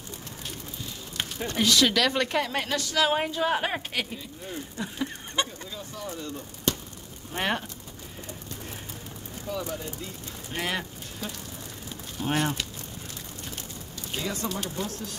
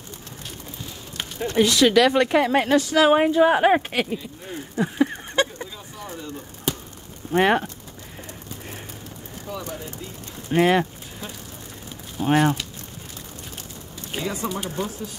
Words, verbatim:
You should definitely can't make no snow angel out there, can you? No. Look, at, look how solid it is. Look. Yeah. It's probably about that deep. Yeah. Wow. You got something I can bust this?